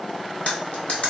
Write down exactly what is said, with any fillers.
(no speech)